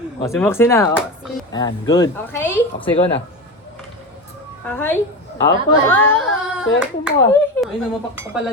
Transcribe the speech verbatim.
O, si Moxie na. O. Ayan, good. Okay? Moxie, go na. Ahay? Apa? Swerte mo ah. Ay, namapapala.